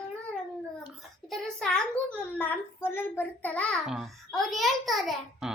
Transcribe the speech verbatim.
ಈ ತರ song ma'am ಫೋನಲ್ಲಿ ಬರುತ್ತಲ್ಲ ಅವ್ರು ಹೇಳ್ತಾರೆ